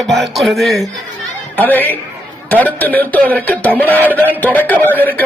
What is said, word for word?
பார்க்கிறது. அதை தடுத்து நிறுத்துவதற்கு தமிழ்நாடுதான் தொடக்கமாக இருக்கிறது.